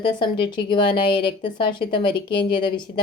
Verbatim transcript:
രക്തം രക്ഷിക്കുവാനായി രക്തസാക്ഷിത്വം വരിക്കുകയും ചെയ്ത വിശുദ്ധ